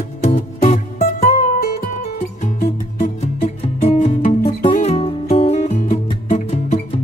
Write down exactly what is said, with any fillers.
(no speech)